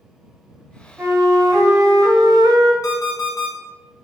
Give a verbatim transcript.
(no speech)